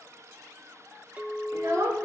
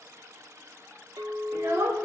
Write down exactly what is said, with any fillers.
No